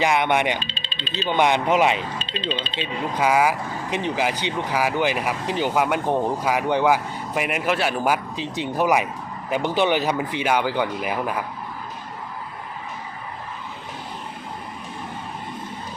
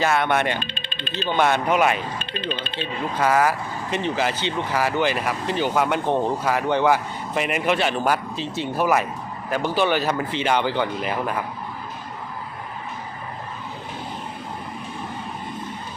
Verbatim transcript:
ยามาเนี่ยอยู่ที่ประมาณเท่าไหร่ขึ้นอยู่กับเครดิตลูกค้าขึ้นอยู่กับอาชีพลูกค้าด้วยนะครับขึ้นอยู่กับความมั่นคงของลูกค้าด้วยว่าไฟแนนซ์เขาจะอนุมัติจริงๆเท่าไหร่แต่เบื้องต้นเราจะทำเป็นฟรีดาวน์ไปก่อนอยู่แล้วนะครับ